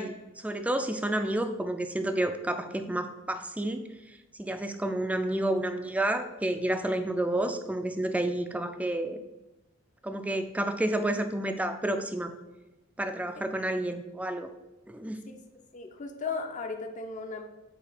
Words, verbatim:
sobre todo si son amigos, como que siento que capaz que es más fácil si te haces como un amigo o una amiga que quiera hacer lo mismo que vos, como que siento que ahí capaz que, como que capaz que esa puede ser tu meta próxima para trabajar con alguien o algo. Sí, sí, sí. Justo ahorita tengo una